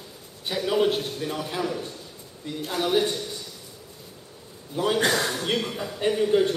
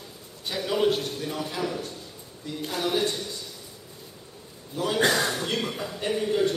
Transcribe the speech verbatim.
technologies within our cameras, the analytics, line, you, every go to